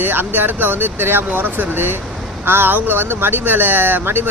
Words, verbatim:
அந்த இடத்துல வந்து தெரியாமல் உரசுறது, அவங்கள வந்து மடி மேலே மடி